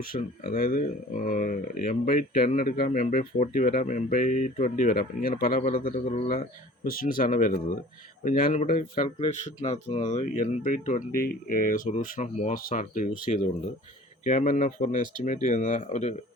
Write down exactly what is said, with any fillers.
അതായത് M by ten എടുക്കാം, M by forty വരാം, എം ബൈ ട്വൻറ്റി വരാം. ഇങ്ങനെ പല പല തരത്തിലുള്ള ക്വസ്റ്റ്യൻസാണ് വരുന്നത്. അപ്പോൾ ഞാനിവിടെ കാൽക്കുലേഷൻ നടത്തുന്നത് N by twenty solution of മോസാർട്ട് use ചെയ്തുകൊണ്ട് K M N F ഫോറിനെ estimate ചെയ്യുന്ന ഒരു